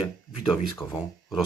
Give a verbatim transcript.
widowiskową rozrywkę.